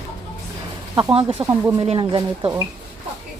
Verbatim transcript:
Ako nga gusto kong bumili ng ganito, oh.